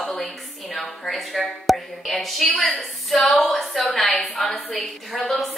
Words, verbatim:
The links, you know, her Instagram right here. And she was so, so nice, honestly. Her little